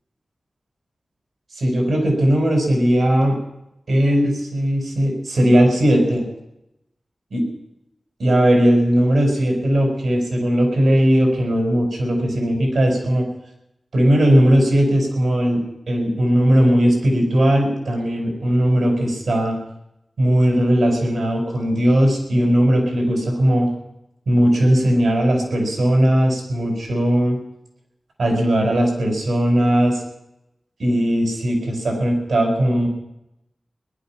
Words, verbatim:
Sí, yo creo que tu número sería el, seis, se- sería el siete. Y, y a ver, y el número siete lo que, según lo que he leído, que no es mucho, lo que significa es como, primero el número siete es como el, el- un número muy espiritual, también un número que está muy relacionado con Dios y un número que le gusta como mucho enseñar a las personas, mucho ayudar a las personas y sí que está conectado con,